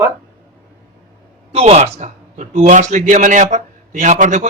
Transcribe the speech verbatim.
पर two hours का, तो टू आवर्स लिख दिया मैंने यहाँ पर। तो यहाँ पर देखो